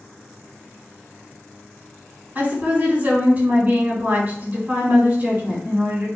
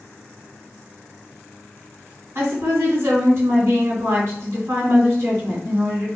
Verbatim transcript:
I suppose it is owing to my being obliged to defy mother's judgment in order to